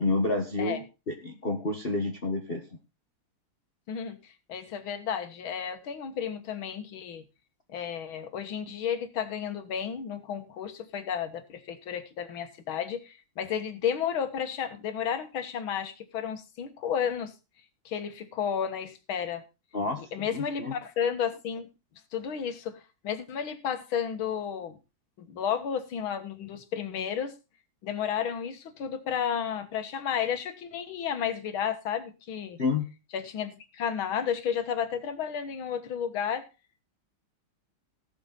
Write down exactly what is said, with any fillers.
No Brasil, É. concurso de legítima defesa. Isso é verdade. É, eu tenho um primo também que é, hoje em dia ele está ganhando bem no concurso, foi da, da prefeitura aqui da minha cidade, mas ele demorou para demoraram para chamar, acho que foram cinco anos que ele ficou na espera. E Nossa, mesmo muito ele tempo. passando assim, tudo isso, mesmo ele passando logo assim lá no- nos primeiros, demoraram isso tudo para para chamar. Ele achou que nem ia mais virar, sabe? Que Sim. já tinha desencanado, acho que ele já estava até trabalhando em um outro lugar.